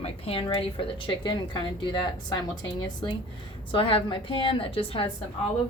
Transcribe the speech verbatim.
my pan ready for the chicken and kind of do that simultaneously. So I have my pan that just has some olive